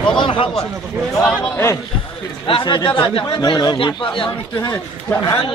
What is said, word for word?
ومرحبا. ايه احمد جعفر.